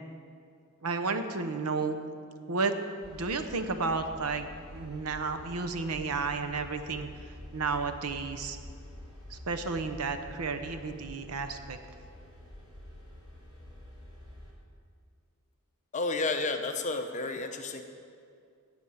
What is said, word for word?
I wanted to know, what do you think about like now using A I and everything nowadays, especially in that creativity aspect? Oh yeah, yeah, that's a very interesting